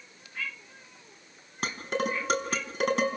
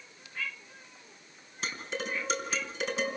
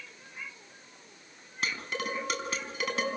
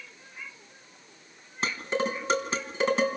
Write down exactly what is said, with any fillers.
(no speech)